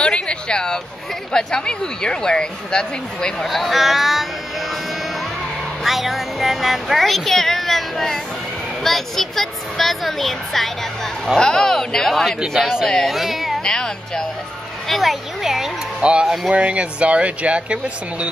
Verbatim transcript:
Promoting the show, but tell me who you're wearing, because that seems way more fun. Um, I don't remember. I can't remember. But she puts fuzz on the inside of them. Oh, oh now I'm jealous. Yeah. Now I'm jealous. And who are you wearing? Uh, I'm wearing a Zara jacket with some Lululemon.